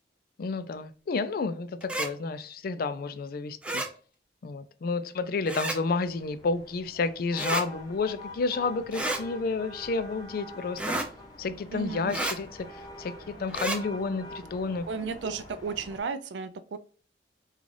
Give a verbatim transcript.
Ну да. Не, ну это такое, знаешь, всегда можно завести. Вот. Мы вот смотрели там в зоомагазине, и пауки всякие, жабы. Боже, какие жабы красивые, вообще обалдеть просто. Всякие там Мгм. ящерицы, всякие там хамелеоны, тритоны. Ой, мне тоже это очень нравится, но такой